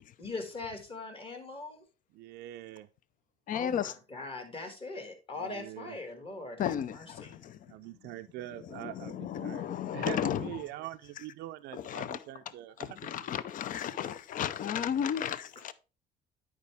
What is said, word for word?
You a Sag sun and moon? Yeah. And oh my God, that's it. All that yeah. fire, Lord, have mercy. I be turned up. I, I be turned up. Me, I don't even be doing nothing. I be turned up. Mm-hmm.